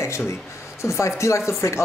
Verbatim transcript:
actually. So the five D likes to freak out